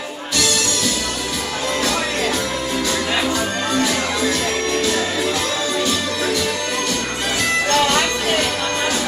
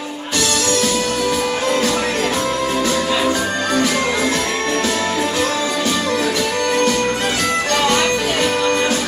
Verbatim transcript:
(no speech)